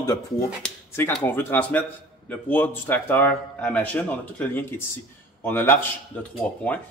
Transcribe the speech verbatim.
de poids. Tu sais, quand on veut transmettre le poids du tracteur à la machine, on a tout le lien qui est ici. On a l'arche de trois points.